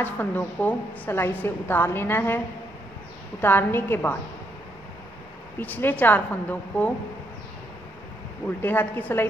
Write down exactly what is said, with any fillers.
पांच फंदों को सिलाई से उतार लेना है। उतारने के बाद पिछले चार फंदों को उल्टे हाथ की सिलाई